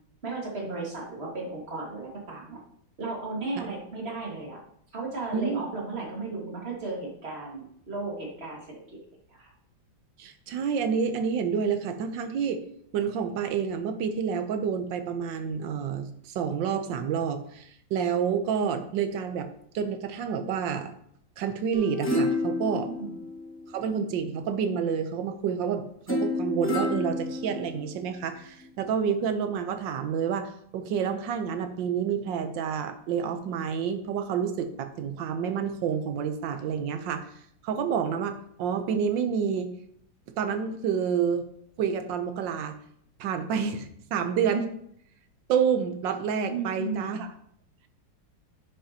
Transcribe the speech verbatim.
ไม่ว่าจะเป็นบริษัทหรือว่าเป็นองค์กรหรืออะไรก็ตามเนี่ยเราเอาแน่อะไรไม่ได้เลยอ่ะเขาจะเลย์ออฟเราเมื่อไหร่ก็ไม่รู้นะถ้าเจอเหตุการณ์โลกเหตุการณ์เศรษฐกิจเลยค่ะใช่อันนี้อันนี้เห็นด้วยเลยค่ะทั้งทั้งที่เหมือนของปาเองอ่ะเมื่อปีที่แล้วก็โดนไปประมาณเอ่อสองรอบสามรอบแล้วก็เลยการแบบจนกระทั่งแบบว่า country lead อะค่ะเขาก็เขาเป็นคนจีนเขาก็บินมาเลยเขาก็มาคุยเขาแบบเขาก็กังวลว่าเออเราจะเครียดอะไรอย่างนี้ใช่ไหมคะแล้วก็มีเพื่อนร่วมงานก็ถามเลยว่าโอเคแล้วถ้าอย่างนั้นอ่ะปีนี้มีแพลนจะ lay off ไหมเพราะว่าเขารู้สึกแบบถึงความไม่มั่นคงของบริษัทอะไรอย่างเงี้ยค่ะเขาก็บอกนะว่าอ๋อปีนี้ไม่มีตอนนั้นคือคุยกันตอนมกราผ่านไปสามเดือนตูมล็อตแรกไปจ้า